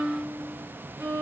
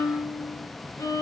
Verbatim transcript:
(no speech)